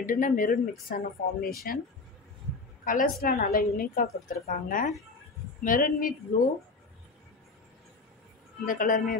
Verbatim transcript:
ரெட்னா maroon mix ஆன combination. கலர்ஸ்லாம் நல்லா யூனிக்காக கொடுத்துருக்காங்க. மெரூன் வித் ப்ளூ, இந்த கலருமே